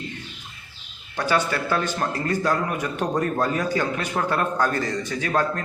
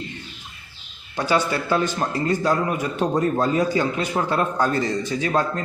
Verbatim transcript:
પચાસ તેતાલીસમાં ઇંગ્લિશ દારૂનો જથ્થો ભરી વાલિયાથી અંકલેશ્વર તરફ આવી રહ્યો છે, જે બાતમી